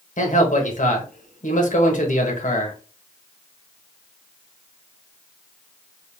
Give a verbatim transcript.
Can't help what you thought. You must go into the other car.